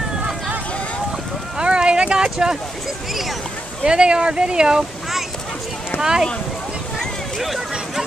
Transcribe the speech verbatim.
All right, I gotcha. This is video. There they are, video. Hi. Hi.